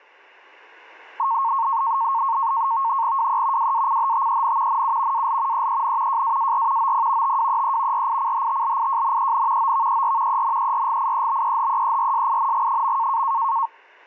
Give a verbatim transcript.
(no speech)